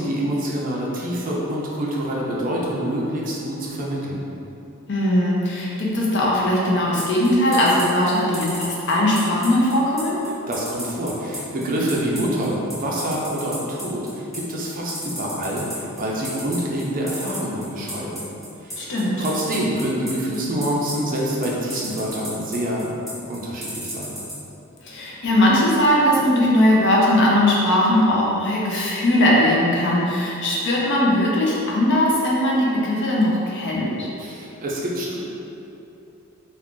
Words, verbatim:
die emotionale Tiefe und kulturelle Bedeutung möglichst gut zu vermitteln. Hm. Gibt es da auch vielleicht genau das Gegenteil, also Wörter, die etwas einsprachender vorkommen? Das kommt vor. Begriffe wie Mutter, Wasser oder Tod gibt es fast überall, weil sie grundlegende Erfahrungen beschreiben. Stimmt. Trotzdem können die Gefühlsnuancen selbst bei diesen Wörtern sehr unterschiedlich sein. Ja, manche sagen, dass man durch neue Wörter in anderen Sprachen auch neue Gefühle erleben kann. Spürt man wirklich anders, wenn man die Begriffe dann noch kennt? Es gibt